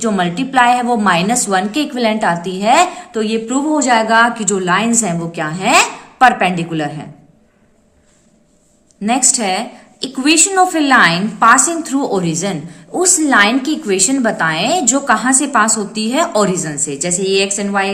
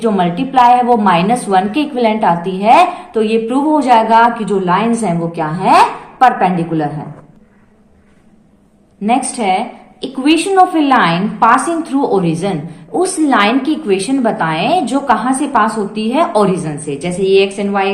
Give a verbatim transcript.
जो मल्टीप्लाई है वो माइनस वन के इक्विवेलेंट आती है, तो ये प्रूव हो जाएगा कि जो लाइंस हैं वो क्या है, परपेंडिकुलर है। नेक्स्ट है equation of A line passing through origin. उस लाइन की इक्वेशन बताएं जो कहां से पास होती है, ओरिजिन से। जैसे ये एक्स एंड वाई